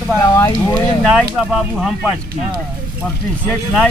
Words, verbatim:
बाबू हम पाँच की सेठ नहीं